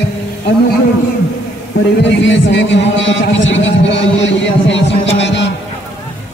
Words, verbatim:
अनुकूल परिवेश में होगा। पचास